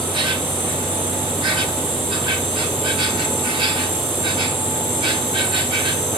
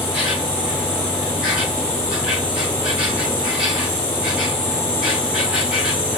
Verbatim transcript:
(no speech)